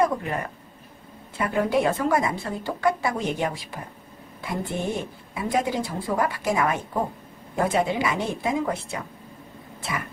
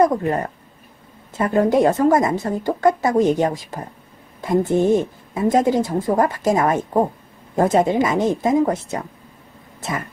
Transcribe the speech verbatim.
라고 불러요. 자, 그런데 여성과 남성이 똑같다고 얘기하고 싶어요. 단지 남자들은 정소가 밖에 나와 있고 여자들은 안에 있다는 것이죠. 자,